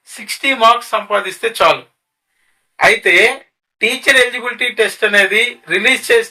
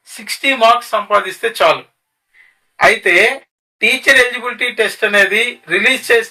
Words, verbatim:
Sixty marks సంపాదిస్తే చాలు. అయితే టీచర్ ఎలిజిబిలిటీ టెస్ట్ అనేది రిలీజ్ చేసిన